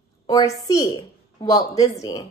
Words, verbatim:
Or C, Walt Disney?